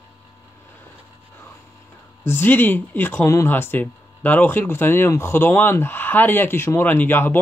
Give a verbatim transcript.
زیر این قانون هستیم. در آخر گفتنیم خداوند هر یکی شما را نگهبان